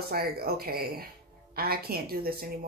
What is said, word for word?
was like, okay, I can't do this anymore.